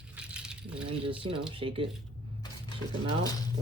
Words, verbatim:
And then just, you know, shake it, shake them out.